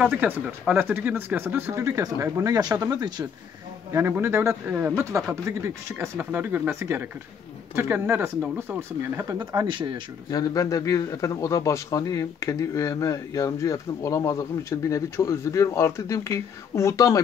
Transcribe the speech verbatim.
Adı kesilir, elektriğimiz kesilir, sütü kesilir. Bunu yaşadığımız için, yani bunu devlet e, mutlaka bizi gibi küçük esnafları görmesi gerekir. Türkiye'nin neresinde olursa olsun yani hepimiz aynı şeyi yaşıyoruz. Yani ben de bir efendim oda başkanıyım. Kendi ÖYM yardımcı efendim olamadığım için bir nevi çok üzülüyorum. Artık diyorum ki umutlanmayın.